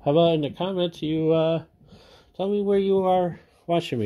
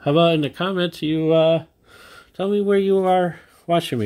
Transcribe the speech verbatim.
How about in the comments you uh, tell me where you are watching me?